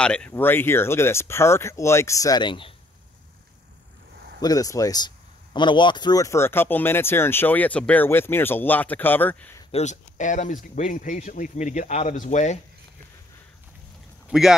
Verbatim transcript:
Got it right here. Look at this park-like setting. Look at this place. I'm going to walk through it for a couple minutes here and show you it, so bear with me. There's a lot to cover. There's Adam. He's waiting patiently for me to get out of his way. We got